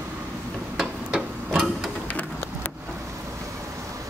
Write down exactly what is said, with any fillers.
(no speech)